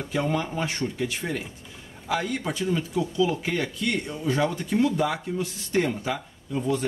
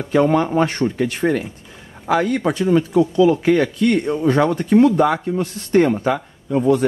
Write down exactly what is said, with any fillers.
aqui é uma, uma Shure, que é diferente. Aí, a partir do momento que eu coloquei aqui, eu já vou ter que mudar aqui o meu sistema, tá? Então eu vou